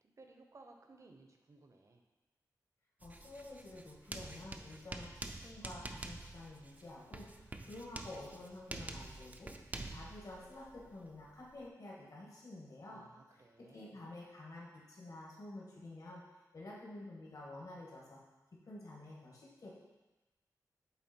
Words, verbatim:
특별히 효과가 큰 게 있는지 궁금해. 어, 심리도시를 높이려면 일정한 집중과 자기 시간을 유지하고 조용하고 어두운 환경을 만들고 자기 전 스마트폰이나 카페인 피하기가 핵심인데요. 아, 그래. 특히 밤에 강한 빛이나 소음을 줄이면 멜라토닌 분비가 원활해져서 깊은 잠에 더 쉽게